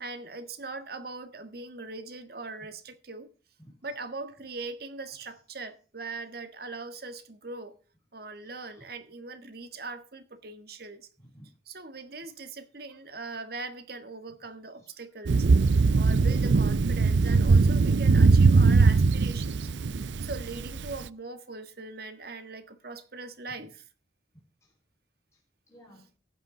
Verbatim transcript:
And it's not about being rigid or restrictive, but about creating a structure where that allows us to grow or learn and even reach our full potentials. So with this discipline, uh, where we can overcome the obstacles or build the confidence, and also we can achieve our aspirations, so leading to a more fulfillment and like a prosperous life. Yeah.